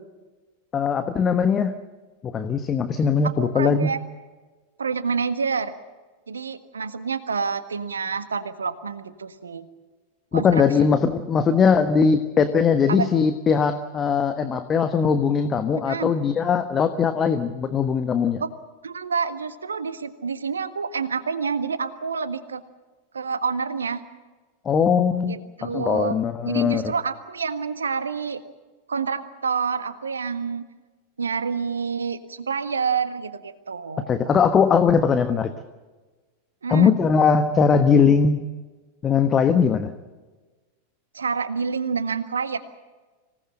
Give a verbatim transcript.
uh, apa tuh namanya? Bukan leasing, apa sih namanya? Aku lupa lagi. Project manager. Jadi masuknya ke timnya store development gitu sih. Bukan dari maksud maksudnya di P T-nya. Jadi apa? Si pihak uh, M A P langsung ngehubungin kamu hmm. atau dia lewat pihak lain buat ngehubungin kamunya? Oh, enggak, justru di di sini aku M A P-nya. Jadi aku lebih ke ke owner-nya. Oh, gitu. Langsung ke owner. Jadi justru aku yang mencari kontraktor, aku yang nyari supplier gitu-gitu. Oke, okay, aku aku aku punya pertanyaan menarik. Hmm. Kamu cara cara dealing dengan klien gimana? Cara dealing dengan klien?